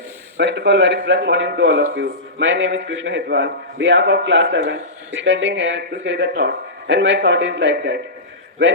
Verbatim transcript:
First of all, very fresh morning to all of you. My name is Krishna Hidwan. We are of class seven, standing here to say the thought. And my thought is like that.